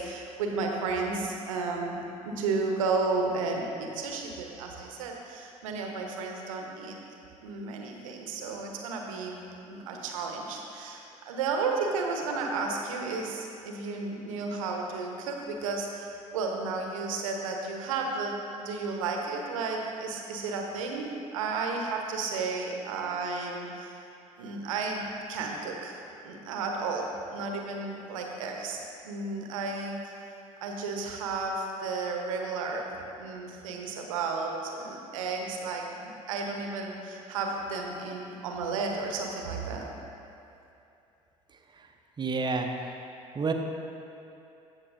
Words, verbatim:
with my friends um, to go and eat sushi. But as I said, many of my friends don't eat many things, so it's gonna be a challenge. The other thing I was gonna ask you is if you knew how to cook because, well, now you said that you have, but do you like it? Like, is, is it a thing? I have to say, I'm, mm, I can't cook at all, not even like eggs. Mm, I, I just have the regular mm, things about uh, eggs, like, I don't even have them in omelette or something like that. Yeah. What